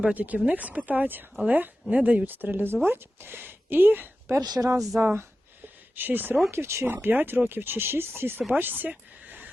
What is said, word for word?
Тільки в них спитати, але не дають стерилізувати. І перший раз за шість років, чи п'ять років, чи шість цій собачці